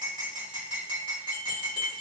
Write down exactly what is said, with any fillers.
(no speech)